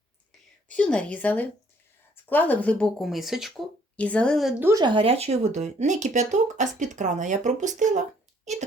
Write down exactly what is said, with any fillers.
Всю нарізали, склали в глибоку мисочку і залили дуже гарячою водою. Не кип'яток, а з-під крана я пропустила і